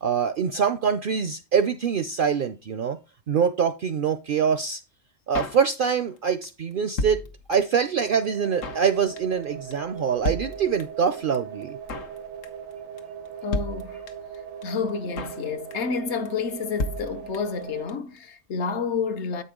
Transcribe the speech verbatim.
Uh, in some countries, everything is silent, you know, no talking, no chaos. Uh, first time I experienced it, I felt like I was in a, I was in an exam hall. I didn't even cough loudly. Oh, oh yes, yes. And in some places it's the opposite, you know. Loud, loud